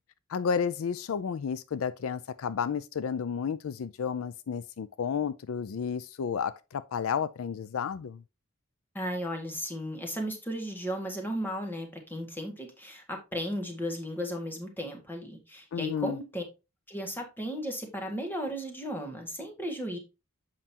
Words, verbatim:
Agora, existe algum risco da criança acabar misturando muitos idiomas nesses encontros e isso atrapalhar o aprendizado? Ai, olha, assim, essa mistura de idiomas é normal, né, para quem sempre aprende duas línguas ao mesmo tempo ali. E aí, com Uhum. o tempo, a criança aprende a separar melhor os idiomas, sem prejuízo.